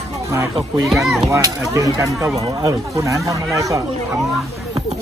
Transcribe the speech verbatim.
มาก็คุยกันบอกว่าเจอกันก็บอกเออคุณหนานทำอะไรก็ทำ